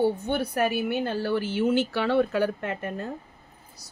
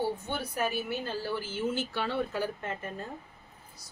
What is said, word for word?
ஒவ்வொரு சாரியுமே நல்ல ஒரு யூனிக்கான ஒரு கலர் பேட்டர்னு.